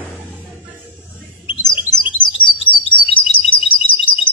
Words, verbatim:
(no speech)